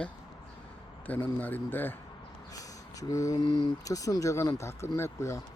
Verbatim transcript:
되는 날인데 지금 젖순 제거는 다 끝냈고요.